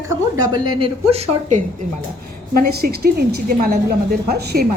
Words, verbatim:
দেখাবো ডাবল লাইনের উপর শর্ট টেন্থের মালা, মানে সিক্সটিন ইঞ্চি যে মালাগুলো আমাদের হয় সেই